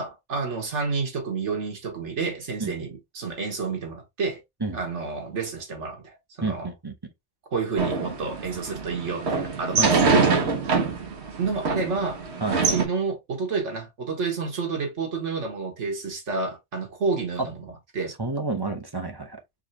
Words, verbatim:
あの、さんにんひと組、よにんひと組で先生にその演奏を見てもらって、うん、あの、レッスンしてもらうみたいな。その、うんうんうん、こういうふうにもっと演奏するといいよってアドバイスのがあれば、はい、昨日、一昨日かな、一昨日そのちょうどレポートのようなものを提出したあの講義のようなものがあって、そんなものもあるんですね。はいはいはい。